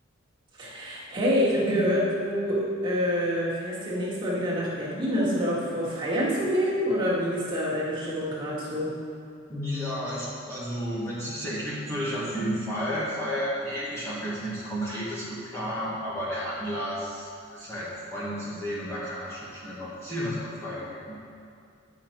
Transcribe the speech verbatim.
Hey, ich habe gehört, du äh, fährst demnächst mal wieder nach Berlin. Hast du da auch vor, feiern zu gehen? Oder wie ist da deine Stimmung gerade so? Ja, ich, also wenn es sich ergibt, würde ich auf jeden Fall feiern gehen. Ich habe jetzt nichts Konkretes geplant, aber der Anlass ist halt Freunde zu sehen und da kann das schon schnell mal passieren, dass man feiern geht, ne?